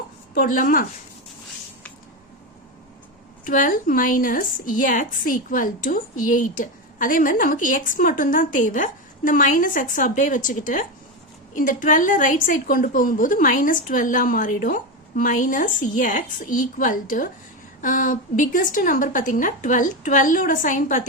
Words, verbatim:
போடலாமா? twelve minus x equal to eight. அதே மாதிரி நமக்கு x மட்டும் தான் தேவை. இந்த minus x அப்படியே வச்சுக்கிட்டு இந்த twelve ரைட் சைடு கொண்டு போகும்போது minus twelve ஆ மாறிடும். minus x equal to biggest number பாத்தீங்கன்னா twelve. twelve ஓட சைன் பாத்தீங்கன்னா